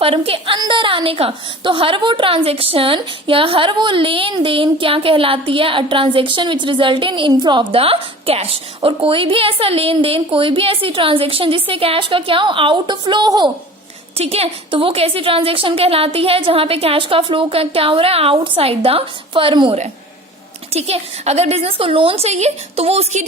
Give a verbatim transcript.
Firm के अंदर आने का। तो हर वो ट्रांजेक्शन या हर वो लेन देन क्या कहलाती है? A transaction which result in inflow of the cash. और कोई भी ऐसा लेन देन, कोई भी ऐसी ट्रांजेक्शन जिससे कैश का क्या हो? आउटफ्लो हो, ठीक है, तो वो कैसी ट्रांजेक्शन कहलाती है? जहां पे कैश का फ्लो क्या हो रहा है? आउटसाइड द फर्म हो रहा है, ठीक है। अगर बिजनेस को लोन चाहिए तो वो उसकी